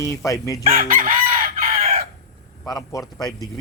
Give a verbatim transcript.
five medyo parang forty-five degrees.